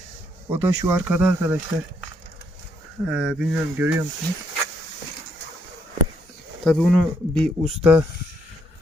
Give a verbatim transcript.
O da şu arkada arkadaşlar. Ee, bilmiyorum görüyor musunuz? Tabii onu bir usta